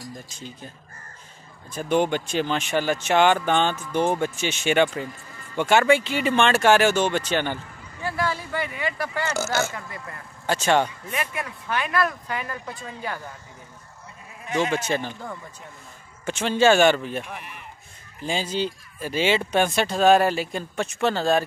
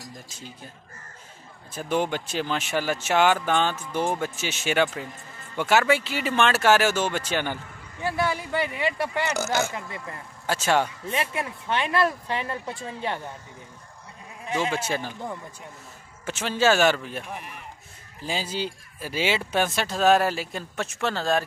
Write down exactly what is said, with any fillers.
अंदर, ठीक है। अच्छा दो बच्चे माशाल्लाह, चार दांत, दो बच्चे, शेरा प्रिंट। वकार भाई की डिमांड कर रहे हो दो बच्चों नाल? भाई रेट तो पैंठ हजार कर दे पे। अच्छा लेकिन फाइनल फाइनल पचवंजा हजार दी देंगे दो बच्चे नाल, दो बच्चे पचवंजा हजार भैया। लें जी रेट पैंसठ हजार है लेकिन पचपन हजार